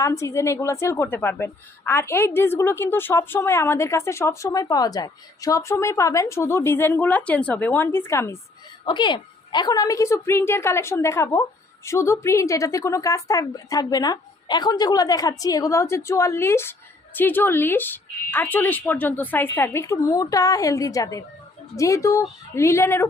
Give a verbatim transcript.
আন সিজনে এগুলো সেল করতে পারবেন। আর এই ড্রেসগুলো কিন্তু সব সময় আমাদের কাছে সব সময় পাওয়া যায়, সব সময় পাবেন, শুধু ডিজাইনগুলো চেঞ্জ হবে। One piece kameez. ওকে, এখন আমি কিছু প্রিন্টের কালেকশন দেখাবো, শুধু প্রিন্ট, এটাতে কোনো কাজ থাকবে না। এখন যেগুলো দেখাচ্ছি এগুলো হচ্ছে চুয়াল্লিশ, ছিচল্লিশ, আটচল্লিশ পর্যন্ত সাইজ থাকবে, একটু মোটা হেলদি যাদের, যেহেতু লিলেনের